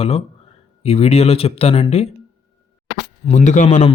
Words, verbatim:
Hello ఈ వీడియోలో చెప్తానండి. ముందుగా మనం